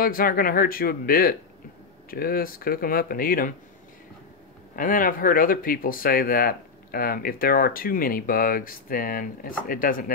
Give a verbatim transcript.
Bugs aren't going to hurt you a bit. Just cook them up and eat them. And then I've heard other people say that um, if there are too many bugs, then it's, it doesn't